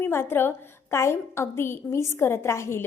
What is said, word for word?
मी मात्र कायम अगदी मिस करत राहील.